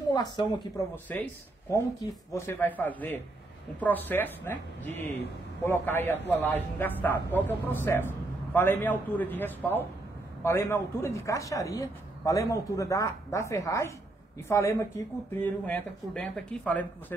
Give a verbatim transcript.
Simulação aqui para vocês, como que você vai fazer um processo, né, de colocar aí a tua laje engastada. Qual que é o processo? Falei minha altura de respaldo, falei minha altura de caixaria, falei minha altura da, da ferragem e falei aqui que o trilho entra por dentro aqui, falei que você